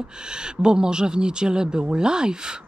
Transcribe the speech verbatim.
bo może w niedzielę był live.